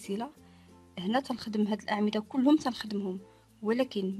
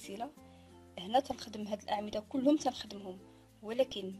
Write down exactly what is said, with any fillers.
السلسله. هنا تنخدم هاد الاعمده كلهم تنخدمهم، ولكن